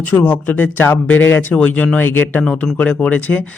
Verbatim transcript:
প্রচুর ভক্তদের চাপ বেড়ে গেছে, ওই জন্য এই গেটটা নতুন করে করেছে।